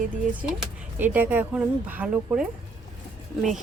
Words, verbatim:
দিয়ে দিয়েছি। এটাকে এখন আমি ভালো করে মেখে